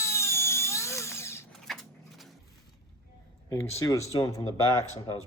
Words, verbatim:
You can see what it's doing from the back sometimes.